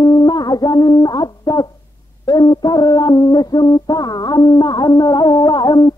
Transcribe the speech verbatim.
معجن مقدس مكرم مش مطعم مع مروع